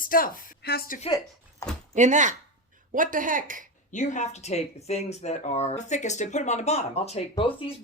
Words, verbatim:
stuff has to fit in that. What the heck? You have to take the things that are the thickest and put them on the bottom. I'll take both these